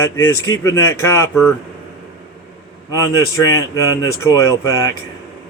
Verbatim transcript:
is keeping that copper on this tran on this coil pack.